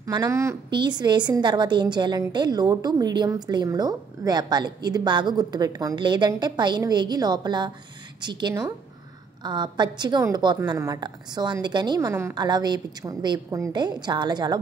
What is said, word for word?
మనం పీస్ వేసిన తర్వాత ఏం చేయాలంటే లో టు మీడియం ఫ్లేమ్లో వేపాలి. ఇది బాగా గుర్తుపెట్టుకోండి, లేదంటే పైన వేగి లోపల చికెను పచ్చిగా ఉండిపోతుంది అనమాట. సో అందుకని మనం అలా వేపించుకోండి వేపుకుంటే చాలా చాలా